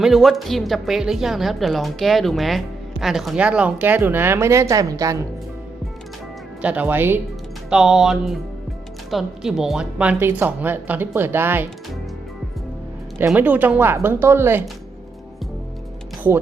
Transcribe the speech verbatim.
ไม่รู้ว่าทีมจะเป๊ะหรือยังนะครับเดี๋ยวลองแก้ดูไหมอ่ะเดี๋ยวขออนุญาตลองแก้ดูนะไม่แน่ใจเหมือนกันจัดเอาไว้ตอนตอนกี่โมงประมาณตีสองอะตอนที่เปิดได้แต่ไม่ดูจังหวะเบื้องต้นเลยโห